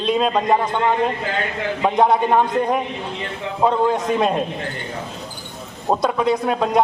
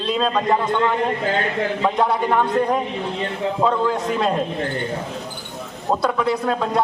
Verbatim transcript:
दिल्ली में बंजारा समाज है, बंजारा के नाम से है, और वो एससी में है। उत्तर प्रदेश में बंजारा